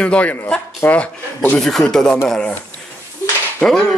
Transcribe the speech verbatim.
dagen då. Tack. Ja, och du fick skjuta Danne här. Ja.